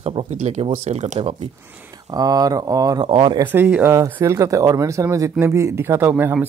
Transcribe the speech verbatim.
का प्रॉफिट लेके वो सेल करते हैं पापी। और और और ऐसे ही आ, सेल करते हैं। और मेरे सेल में जितने भी दिखा था मैं हमें